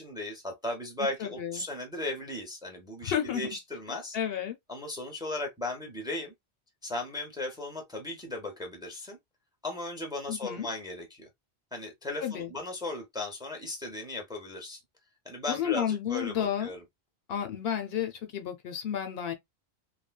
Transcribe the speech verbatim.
içindeyiz. Hatta biz E, belki otuz tabii. senedir evliyiz. Hani, bu bir şeyi değiştirmez Evet. ama sonuç olarak ben bir bireyim. Sen benim telefonuma tabii ki de bakabilirsin ama önce bana Hı hı. sorman gerekiyor. Hani, telefonu Tabii. bana sorduktan sonra istediğini yapabilirsin. Hani, O ben zaman birazcık böyle burada, bakıyorum. a bence çok iyi bakıyorsun. Ben de aynı